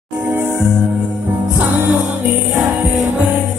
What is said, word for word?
I'm only happy when